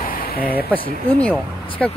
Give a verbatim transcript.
えー、やっぱし海を近く